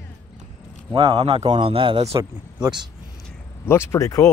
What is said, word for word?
Wow, I'm not going on that. That's look looks looks pretty cool.